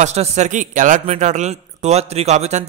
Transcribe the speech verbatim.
first వచ్చేసరికి allotment order two are three copies అని